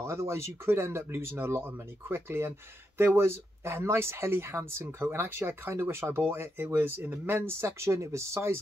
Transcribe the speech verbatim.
Otherwise you could end up losing a lot of money quickly. And there was a nice Helly Hansen coat, and actually I kind of wish I bought it. It was in the men's section, it was size